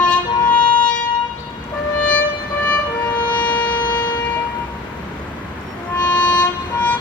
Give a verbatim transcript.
(no speech)